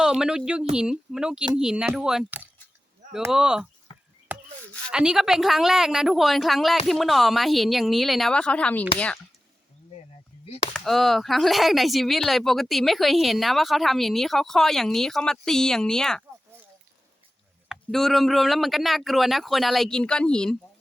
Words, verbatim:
มนุษย์ยุ่งหินมนุษย์กินหินนะทุกคนดูอันนี้ก็เป็นครั้งแรกนะทุกคนครั้งแรกที่มุนออกมาเห็นอย่างนี้เลยนะว่าเขาทำอย่างเนี้ยเออครั้งแรกในชีวิตเลยปกติไม่เคยเห็นนะว่าเขาทำอย่างนี้เขาข้ออย่างนี้เขามาตีอย่างเนี้ยดูรวมๆแล้วมันก็น่ากลัวนะคนอะไรกินก้อนหิน